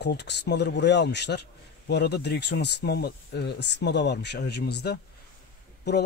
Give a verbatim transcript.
koltuk ısıtmaları buraya almışlar. Bu arada direksiyon ısıtma, ısıtma da varmış aracımızda. Buralar